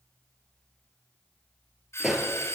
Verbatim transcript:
(no speech)